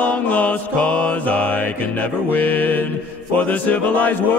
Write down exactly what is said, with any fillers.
long lost cause I can never win for the civilized world.